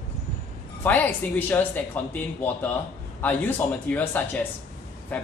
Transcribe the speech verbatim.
Fire extinguishers that contain water are used for materials such as